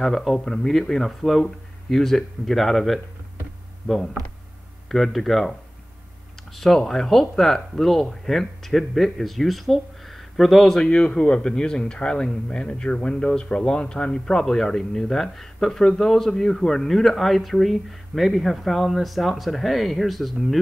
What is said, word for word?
have it open immediately in a float, use it and get out of it. Boom. Good to go. So I hope that little hint tidbit is useful. For those of you who have been using Tiling Manager Windows for a long time, you probably already knew that. But for those of you who are new to i three, maybe have found this out and said, hey, here's this new